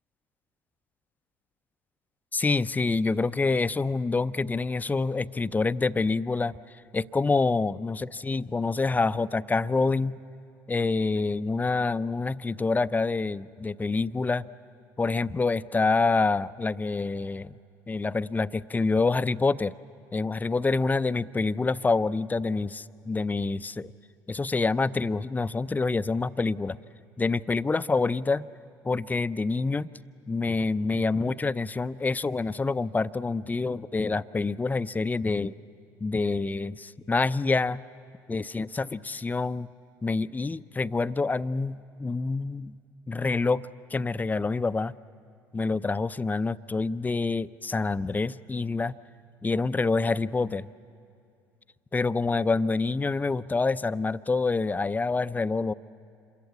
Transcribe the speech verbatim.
Sí, sí, yo creo que eso es un don que tienen esos escritores de películas. Es como, no sé si conoces a J K. Rowling, eh, una, una escritora acá de, de películas. Por ejemplo, está la que, eh, la, per- la que escribió Harry Potter. Eh, Harry Potter es una de mis películas favoritas, de mis, de mis, eh, eso se llama trilogía, no son trilogías, son más películas. De mis películas favoritas, porque de niño me, me llamó mucho la atención eso, bueno, eso lo comparto contigo, de las películas y series de, de magia, de ciencia ficción, me, y recuerdo a un, un reloj que me regaló mi papá, me lo trajo, si mal no estoy, de San Andrés, Isla, y era un reloj de Harry Potter. Pero como de cuando niño a mí me gustaba desarmar todo, eh, allá va el reloj,